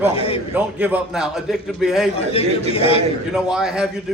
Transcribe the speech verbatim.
Wrong. Don't give up now. Addictive behavior. Addictive behavior. You know why I have you do